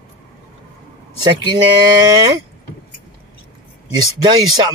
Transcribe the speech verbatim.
Sakinah, you now you start